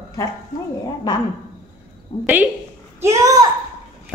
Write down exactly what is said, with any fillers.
Thật nói vậy á, bầm tí chưa.